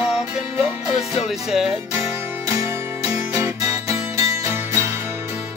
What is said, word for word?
Rock and roll, so he said.